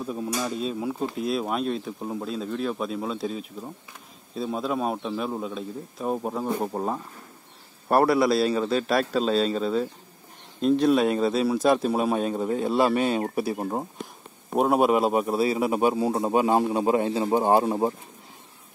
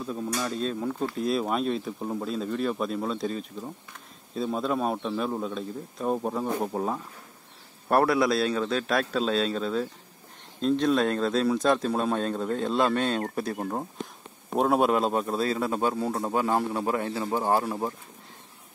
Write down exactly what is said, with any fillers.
அதுக்கு முன்னாடியே முன்கூட்டியே வாங்கி வைத்துக் கொள்ளும்படி இந்த வீடியோ பதிவு மூலம் தெரிவிச்சுக்கிறோம். இது மதுரை மாவட்டம் மேலூரில் கிடைக்குது. தேவைப்படுறவங்க கூப்பிடலாம். பவுடரில் இயங்குறது, டிராக்டரில் இயங்குறது, இன்ஜினில் இயங்குறது, மின்சாரத்தின் மூலமாக இயங்குறது எல்லாமே உற்பத்தி பண்ணுறோம். ஒரு நபர் வேலை பார்க்குறது, இரண்டு நபர், மூன்று நபர், நான்கு நபர், ஐந்து நபர், ஆறு நபர்